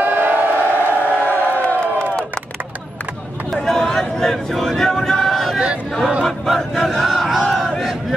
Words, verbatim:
يا علم شو الأولاد يا مقبرة الأعادي